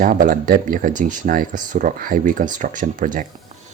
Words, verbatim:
ya baladep ya ka jingshina ya ka surok highway construction project